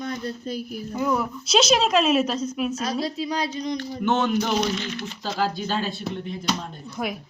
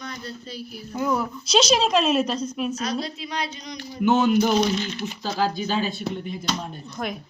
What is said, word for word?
शिष्य निकालेले होते असेच पेन्सिल. ती माझी नोंद वही पुस्तकात जी धड्या शिकलो ते ह्याच्यात मांडायचं. होय